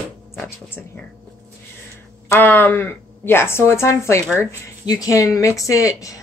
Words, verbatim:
That's what's in here. Um, yeah, so it's unflavored. You can mix it